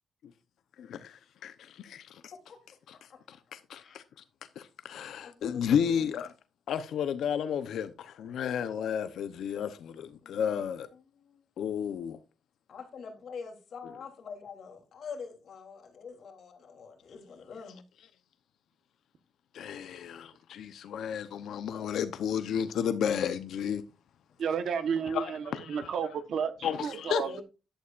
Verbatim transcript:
G, I swear to God, I'm over here crying laughing, G. I swear to God. Oh. I'm finna play a song. I feel like y'all gonna, oh, this one, this one, I don't want this one of them. Damn, G Swag on my mama, they pulled you into the bag, G. Yeah, they got me in, in, the, in the Cobra clutch.